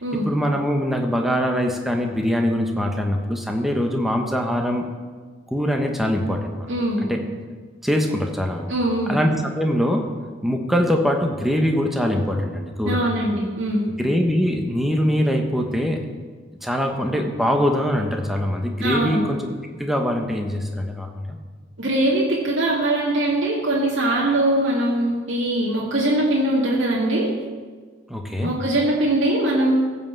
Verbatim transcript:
ఇప్పుడు హ్మ్. మనము ఇందాక బగారా రైస్ కానీ, బిర్యానీ గురించి మాట్లాడినప్పుడు సండే రోజు మాంసాహారం కూరనేది చాలా ఇంపార్టెంట్ మనకి. హ్మ్. అంటే చేసుకుంటారు చాలామంది. హ్మ్. హ్మ్. అలాంటి సమయంలో ముక్కలతో పాటు గ్రేవీ గూడా చాలా ఇంపార్టెంట్ అండి కూరకి. అవునండి. హ్మ్. గ్రేవీ నీరు నీరైపోతే చాలా అంటే బాగోదు అని అంటారు చాలామంది. గ్రేవీ అవును. కొంచెం థిక్‌గా అవ్వాలంటే ఏం చేస్తారండి నార్మల్‌గా? గ్రేవీ తిక్కగా అవ్వాలంటే అండి, కొన్నిసార్లు మనం ఈ మొక్కజొన్న పిండి ఉంటది కదండీ! ఓకే. మొక్కజొన్న పిండి మనం